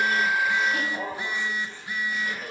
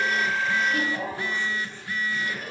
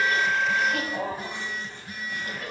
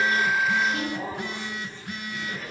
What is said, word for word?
(no speech)